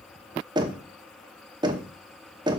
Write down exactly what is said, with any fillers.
(no speech)